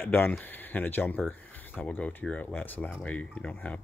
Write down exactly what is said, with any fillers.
done and a jumper that will go to your outlet, so that way you don't have